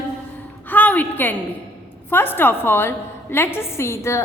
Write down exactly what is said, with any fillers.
How it can be? First of all, let us see the